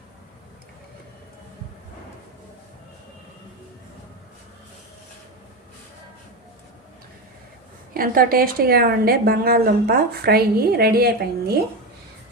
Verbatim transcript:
ఎంతో టేస్టీగా ఉండే బంగాళదుంప ఫ్రై రెడీ అయిపోయింది.